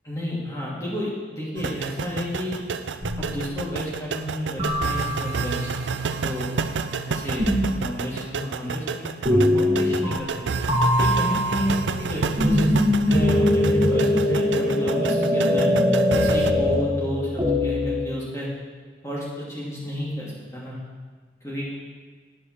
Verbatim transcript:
नहीं, हाँ, देखो देखिए ऐसा है कि अब जिसको वेज खाना है वेज खाए एकदम वेज। तो ऐसे नॉन-वेज तो नॉन-वेज की हम कॉम्पिटिशन नहीं करते। ये कहीं न कहीं एक एक्सक्लूसिव है, अपने चॉइसेस हैं, बट वापस क्या है ऐसे ही हो तो शब्द कह कर के उसके थॉट्स को चेंज नहीं कर सकता ना, क्योंकि